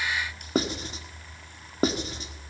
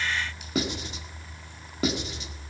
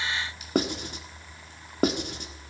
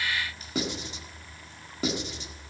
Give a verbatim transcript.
(no speech)